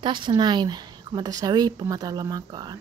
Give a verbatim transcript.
Tässä näin, kun mä tässä riippumatolla makaan.